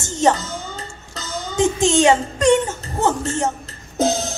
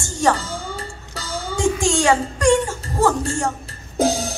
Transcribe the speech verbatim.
将的点兵换命。